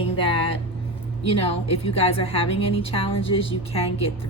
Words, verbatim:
that, you know, if you guys are having any challenges, you can get